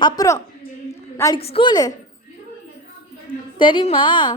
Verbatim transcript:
அப்புறம் நாளைக்கு ஸ்கூலு தெரியுமா?